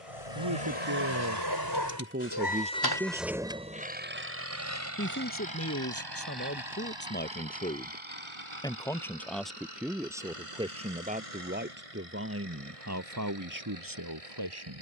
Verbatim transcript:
I think uh, if also his digestion. He thinks it meals some odd thoughts might intrude, and conscience asks a curious sort of question about the right divine, how far we should sell flesh and